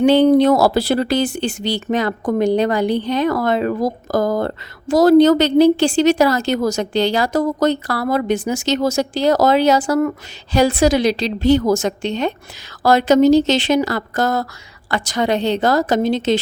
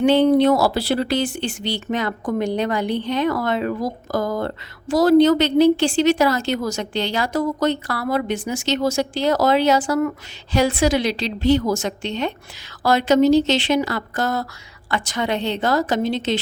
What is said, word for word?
New opportunities इस week में आपको मिलने वाली हैं और वो वो न्यू बिगनिंग किसी भी तरह की हो सकती है, या तो वो कोई काम और बिज़नेस की हो सकती है और या सम हेल्थ से रिलेटेड भी हो सकती है। और कम्युनिकेशन आपका अच्छा रहेगा, कम्युनिकेशन